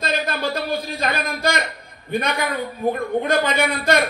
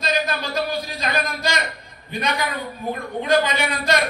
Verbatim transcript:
एकदा मतमोजणी झाल्यानंतर विनाकारण उघड पाडल्यानंतर